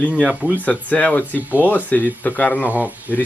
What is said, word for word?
Лінія пульса – це оці полоси від токарного різця.